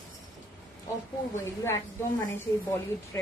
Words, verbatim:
অপূর্ব, এগুলো একদম মানে সেই বলিউড